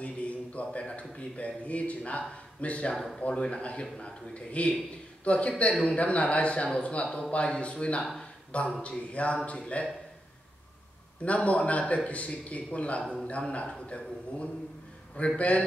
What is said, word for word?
reading to a pen to be pen hitchina, Miss Yano following a hipna to it he. To a kit that Lundamna Lysanos not to buy you swina, Bangji, Yam Chile. Namo na te kisiki kun la Lundamna to the moon. Repent.